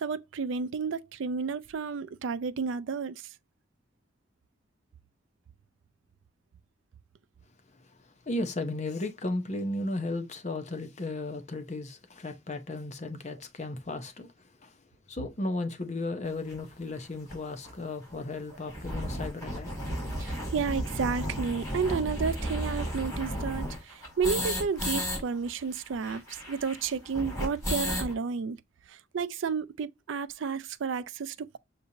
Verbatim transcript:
about preventing the criminal from targeting others. Yes, I mean every complaint you know helps authority, authorities track patterns and catch scam faster. So no one should you ever you know feel ashamed to ask uh, for help after you know cyber attack. Yeah, exactly. And another thing I have noticed that many people give permissions to apps without checking what they are allowing. Like some peop apps ask for access to